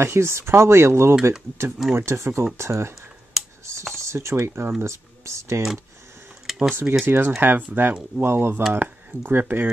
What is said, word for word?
He's probably a little bit di more difficult to s situate on this stand, mostly because he doesn't have that well of a grip area.